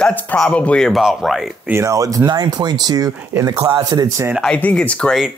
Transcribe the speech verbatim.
that's probably about right. You know, it's nine point two in the class that it's in. I think it's great.